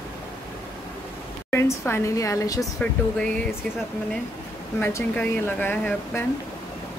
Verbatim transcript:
Friends finally eye lashes fit हो गई है। इसके साथ मैंने मैचिंग का ये लगाया है पेन।